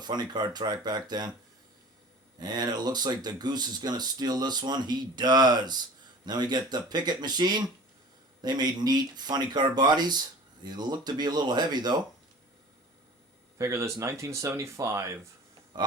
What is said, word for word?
funny card track back then. And it looks like the Goose is going to steal this one. He does. Now we get the Picket Machine. They made neat funny card bodies. They look to be a little heavy though. Figure this nineteen seventy-five.